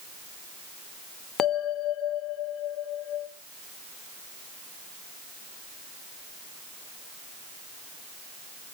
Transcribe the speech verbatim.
(no speech)